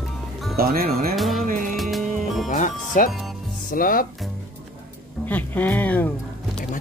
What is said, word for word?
Tonnya none none. Buka set slot. Hahaha.